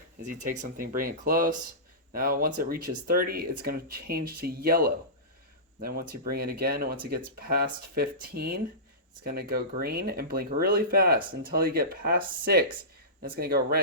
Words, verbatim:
As you take something, bring it close. Now once it reaches thirty, it's going to change to yellow. Then once you bring it again, once it gets past fifteen, it's going to go green and blink really fast until you get past six. It's going to go red.